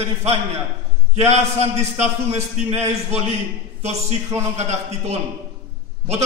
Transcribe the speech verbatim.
περηφάνεια και ας αντισταθούμε στη νέα εισβολή των σύγχρονων κατακτητών.